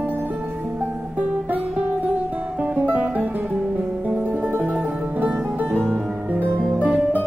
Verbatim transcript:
(no speech)